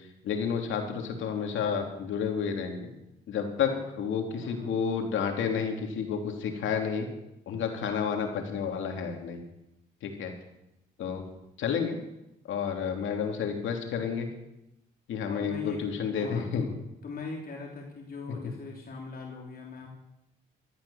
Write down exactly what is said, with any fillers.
लेकिन वो छात्रों से तो हमेशा जुड़े हुए ही रहेंगे। जब तक वो किसी को डांटे नहीं, किसी को कुछ सिखाए नहीं, उनका खाना वाना पचने वाला है नहीं। ठीक है, तो चलेंगे और मैडम से रिक्वेस्ट करेंगे कि हमें और मैं एक दो ये ट्यूशन दे हाँ, दें। तो तो मैं ये कह रहा था कि जो जैसे श्याम लाल हो गया, मैं